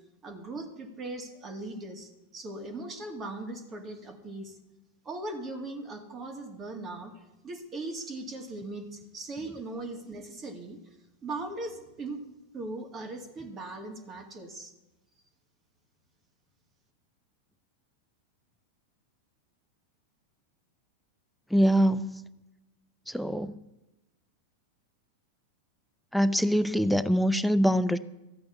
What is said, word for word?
A growth prepares a leaders, so emotional boundaries protect a peace. Overgiving a causes burnout. This age teaches limits. Saying no is necessary. Boundaries improve a respect balance matches. Yeah, so absolutely the emotional boundary